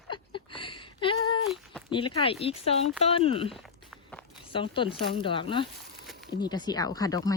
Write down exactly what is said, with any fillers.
นี่แหละค่ะอีกสองต้นสองต้นสองดอกเนาะอันนี้ก็สิเอาค่ะดอกไม้